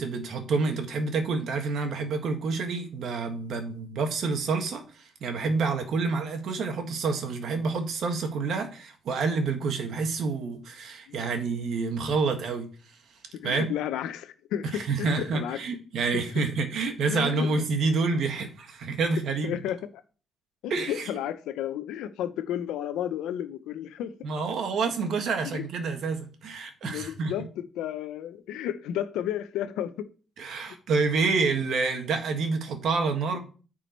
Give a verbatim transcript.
بت- بتحطهم، انت بتحب تاكل، انت عارف ان انا بحب اكل الكشري ب... ب... بفصل الصلصه. يعني بحب على كل معلقه كشري احط الصلصه، مش بحب احط الصلصه كلها واقلب الكشري، بحسه يعني مخلط قوي. فاهم؟ لا انا عكسك. انا عكسك. يعني ناس عندهم او سي دي دول بيحبوا حاجات غريبه. انا عكسك، انا بحط كله على بعضه واقلب وكله. ما هو هو اسمه كشري عشان كده اساسا. ما بالظبط انت، ده الطبيعي بتاعه. طيب ايه ال- الدقه دي بتحطها على النار